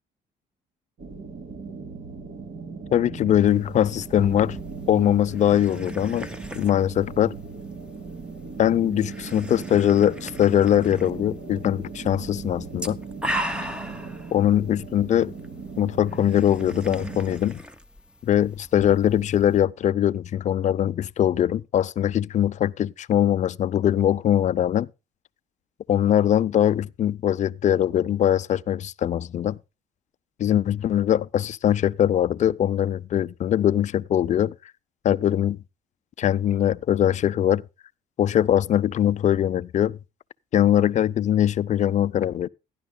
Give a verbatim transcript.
Tabii ki böyle bir kas sistemi var. Olmaması daha iyi olurdu ama maalesef var. En düşük sınıfta stajyerler, stajyerler yer alıyor. O yüzden şanslısın aslında. Onun üstünde mutfak komileri oluyordu. Ben komiydim. Ve stajyerlere bir şeyler yaptırabiliyordum. Çünkü onlardan üstte oluyorum. Aslında hiçbir mutfak geçmişim olmamasına bu bölümü okumama rağmen onlardan daha üstün vaziyette yer alıyorum. Bayağı saçma bir sistem aslında. Bizim üstümüzde asistan şefler vardı. Onların üstünde bölüm şefi oluyor. Her bölümün kendine özel şefi var. O şef aslında bütün mutfağı yönetiyor. Genel olarak herkesin ne iş yapacağını o karar veriyor.